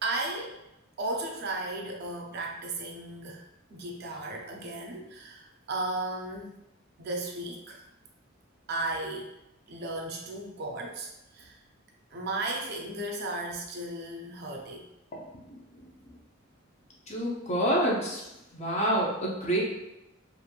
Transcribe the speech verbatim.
I also tried uh, practicing guitar again um, this week. I learned two chords. My fingers are still hurting. Two chords. Wow, a great